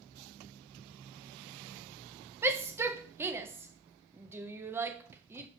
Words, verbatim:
Mister Penis, do you like pizza?